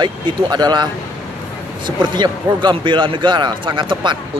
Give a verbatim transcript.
Itu adalah sepertinya program bela negara sangat tepat.